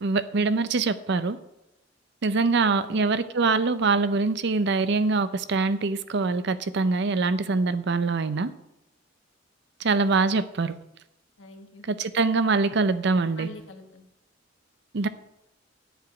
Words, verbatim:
వి విడమర్చి చెప్పారు. నిజంగా ఎవరికి వాళ్ళు వాళ్ళ గురించి ధైర్యంగా ఒక స్టాండ్ తీసుకోవాలి ఖచ్చితంగా ఎలాంటి సందర్భాల్లో అయినా. చాలా బా చెప్పారు. Thank you. ఖచ్చితంగా మళ్ళీ కలుద్దామండి. మళ్ళీ కలుద్దాం. ధ